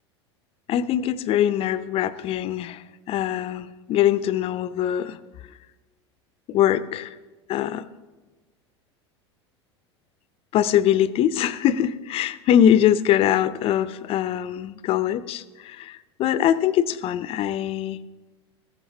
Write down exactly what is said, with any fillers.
I think it's very nerve wracking uh, getting to know the work uh, possibilities when you just got out of um, college. But I think it's fun. I